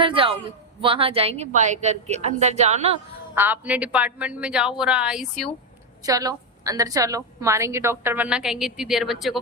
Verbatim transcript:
अंदर जाओगे वहां जाएंगे बाय करके। अंदर जाओ ना, आपने डिपार्टमेंट में जाओ, वो रहा आईसीयू, चलो अंदर चलो, मारेंगे डॉक्टर वरना कहेंगे इतनी देर बच्चे को